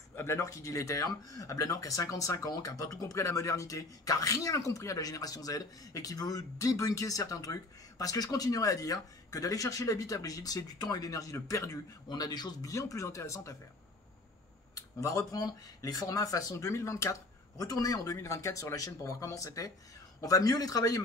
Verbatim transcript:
Ablanor qui dit les termes, Ablanor qui a cinquante-cinq ans, qui n'a pas tout compris à la modernité, qui n'a rien compris à la génération Z, et qui veut débunker certains trucs, parce que je continuerai à dire que d'aller chercher la bite à Brigitte, c'est du temps et de l'énergie de perdu, on a des choses bien plus intéressantes à faire. On va reprendre les formats façon deux mille vingt-quatre, retourner en deux mille vingt-quatre sur la chaîne pour voir comment c'était, on va mieux les travailler.